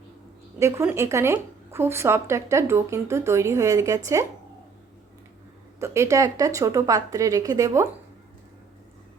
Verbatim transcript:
দেখুন এখানে খুব সফট একটা ডো কিন্তু তৈরি হয়ে গেছে। তো এটা একটা ছোট পাত্রে রেখে দেব।